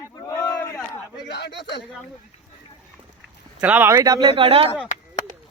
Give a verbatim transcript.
चला भावेश आपल्याकडं